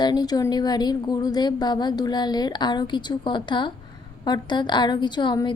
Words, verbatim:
রানী চণ্ডীবাড়ির গুরুদেব বাবা দুলালের আরও কিছু কথা অর্থাৎ আরও কিছু অমৃত